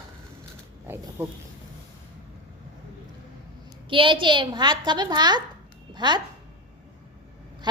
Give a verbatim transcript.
দেখো কি হয়েছে, ভাত খাবে? ভাত ভাত